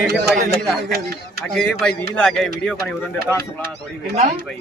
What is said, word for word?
ਅੱਗੇ ਭਾਈ ਵੀਹ ਲੱਗ ਗਿਆ ਵੀਡੀਓ ਪਾਣੀ ਉਦੋਂ ਦਿੱਤਾ ਹੱਥ ਬਣਾ ਥੋੜੀ ਕਿੰਨਾ